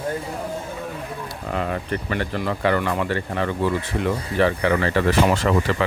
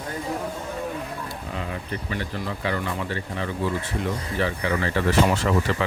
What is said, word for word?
ট্রিটমেন্টের জন্য, কারণ আমাদের এখানে আরও গরু ছিল, যার কারণে এটাতে সমস্যা হতে পারে।